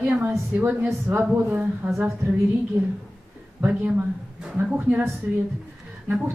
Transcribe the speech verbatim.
Богема, сегодня свобода, а завтра вериги. Богема, на кухне рассвет, на кухне